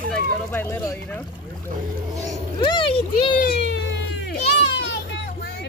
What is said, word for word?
Like little by little, you know? Woo, you did it! Yeah, I got one.